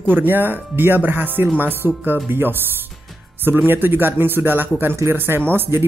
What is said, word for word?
Syukurnya dia berhasil masuk ke BIOS. Sebelumnya itu juga admin sudah lakukan clear C M O S, jadi